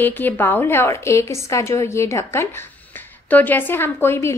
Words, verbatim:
एक ये बाउल है और एक इसका जो ये ढक्कन। तो जैसे हम कोई भी